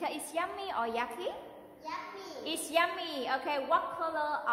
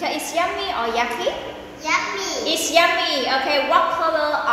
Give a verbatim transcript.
It's yummy or yucky? Yummy. It's yummy. Okay, what color